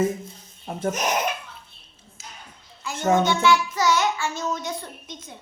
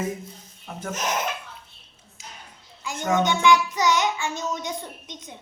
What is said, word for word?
आमच्या आणि उद्या मॅथ्स आहे आणि उद्या सुट्टीच आहे.